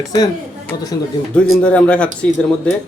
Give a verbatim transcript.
দেখছেন কত সুন্দর ডিম। দুই দিন ধরে আমরা খাচ্ছি ঈদের মধ্যে।